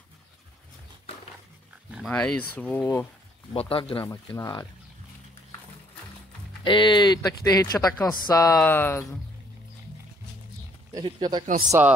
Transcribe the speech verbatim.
Mas vou botar grama aqui na área. Eita, que tem gente que já tá cansado. Tem gente que já tá cansado.